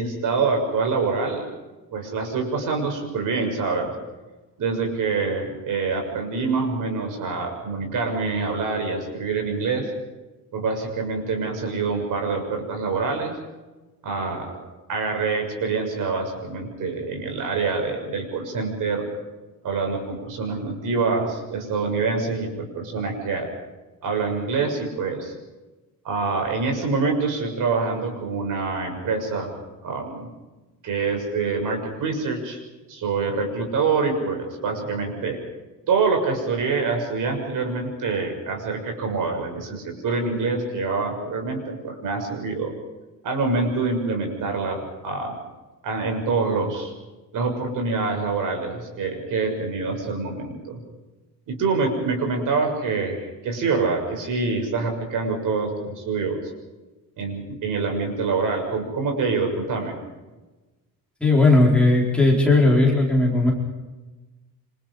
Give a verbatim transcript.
estado actual laboral, pues la estoy pasando súper bien, ¿sabes? Desde que eh, aprendí más o menos a comunicarme, a hablar y a escribir en inglés, pues básicamente me han salido un par de ofertas laborales. Ah, agarré experiencia básicamente en el área de, del call center, hablando con personas nativas estadounidenses y pues personas que hablan inglés y pues Uh, en este momento estoy trabajando con una empresa um, que es de Market Research. Soy reclutador y pues básicamente todo lo que estudié, estudié anteriormente acerca como de la licenciatura en inglés que llevaba anteriormente, pues me ha servido al momento de implementarla uh, uh, en todas las oportunidades laborales que, que he tenido hasta el momento. Y tú me, me comentabas que, que sí, ¿verdad? Que sí estás aplicando todos tus estudios en, en el ambiente laboral. ¿Cómo, cómo te ha ido? Cuéntame. Sí, bueno, qué, qué chévere oír lo que me comentas.